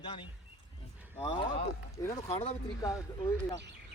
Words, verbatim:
ਨਹੀਂ ਹਾਂ ਇਹਨਾਂ ਨੂੰ ਖਾਣ ਦਾ ਵੀ ਤਰੀਕਾ